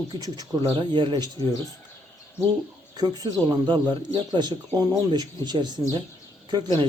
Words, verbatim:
küçük çukurlara yerleştiriyoruz. Bu köksüz olan dallar yaklaşık on on beş gün içerisinde köklenecek.